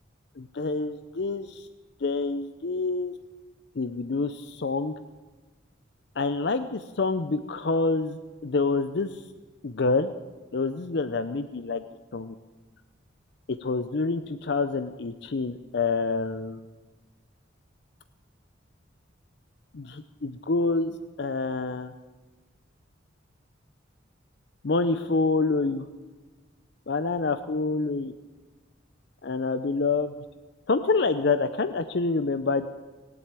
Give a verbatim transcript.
There's this there's this Davido song. I like the song because there was this girl, there was this girl that made me like the song. It was during two thousand eighteen. Um, it goes, uh, money follow you, banana follow you, and I'll be loved. Something like that. I can't actually remember